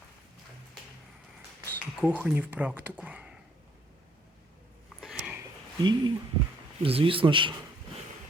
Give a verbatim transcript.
Закохані в практику. І, звісно ж,